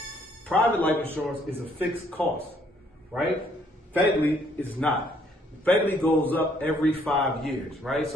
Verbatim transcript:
Private life insurance is a fixed cost, right? Federally, it's not. Federally goes up every five years, right? So